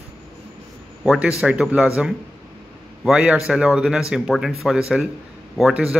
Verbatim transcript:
What is cytoplasm? Why are cell organelles important for a cell? What is the